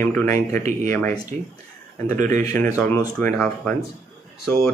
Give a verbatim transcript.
a m to nine thirty a m I S T, and the duration is almost two and a half months. So